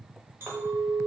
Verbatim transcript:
(no speech)